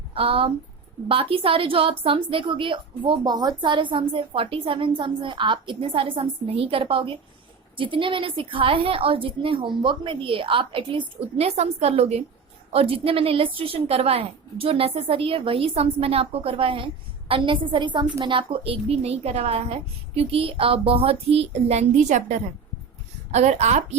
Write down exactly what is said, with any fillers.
um, बाकी सारे जो आप सम्स देखोगे वो बहुत सारे सम्स है, सैंतालीस सम्स है, आप इतने सारे सम्स नहीं कर पाओगे। जितने मैंने सिखाए हैं और जितने होमवर्क में दिए आप एटलीस्ट उतने सम्स कर लोगे, और जितने मैंने इलस्ट्रेशन करवाए हैं जो नेसेसरी है वही सम्स मैंने आपको करवाए हैं। अननेसेसरी सम्स मैंने आपको एक भी नहीं करवाया है, क्योंकि बहुत ही लेंथी चैप्टर है। अगर आप